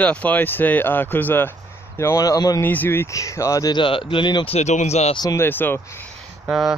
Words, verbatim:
A fight today because uh, uh, you know I'm on, I'm on an easy week. I uh, did uh, leading up to Dublin's on a Sunday, so uh,